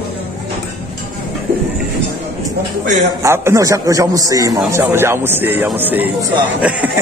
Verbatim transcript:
Ah, não, já, eu já almocei, irmão. Já, já almocei, já almocei.